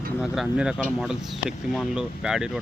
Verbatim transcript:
మన దగ్గర అన్ని రకాల మోడల్స్ శక్తిమాన్లు ప్యాడీ